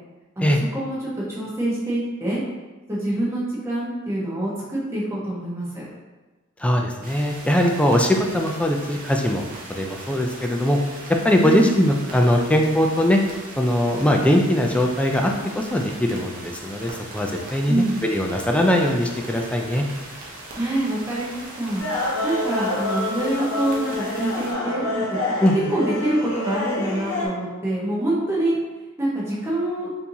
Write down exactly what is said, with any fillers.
あの、そええ。こもちょっと調整していって、ちょっと自分の時間っていうのを作っていこうと思います。そうですね。やはりこうお仕事もそうですし、家事もそれもそうですけれども、やっぱりご自身のあの健康とね、その、まあ、元気な状態があってこそできるものですので、そこは絶対にね、うん。無理をなさらないようにしてくださいね。はい、わかりました。なんかあの、色々となんか聞いていて、なんかうん。結構できることがあるんだなと思って、もうほんとになんか時間を